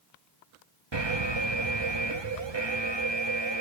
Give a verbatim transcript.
(no speech)